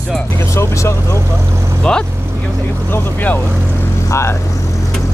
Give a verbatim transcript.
Ja, ik heb zo bizar gedroomd, man. Wat? Ik heb, ik heb gedroomd over jou, hoor. Ah,